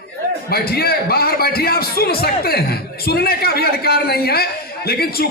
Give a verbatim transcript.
बैठिए, बाहर बैठिए, आप सुन सकते हैं, सुनने का भी अधिकार नहीं है, लेकिन चुप